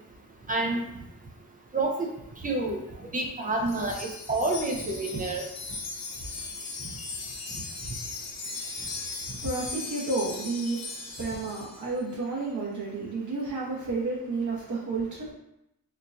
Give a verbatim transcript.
And prosecute the farmer is always a winner. Prosecuto di Parma. I was drowning already. Did you have a favorite meal of the whole trip?